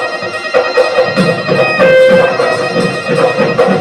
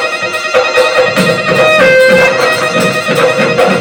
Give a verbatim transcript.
(no speech)